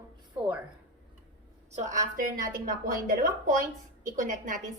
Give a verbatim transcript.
four. So, after natin makuha yung dalawang points, i-connect natin